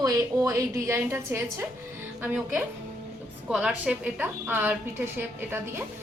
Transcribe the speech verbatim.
ও এই ডিজাইনটা চেয়েছে, আমি ওকে গলার শেপ এটা আর পিঠে শেপ এটা দিয়ে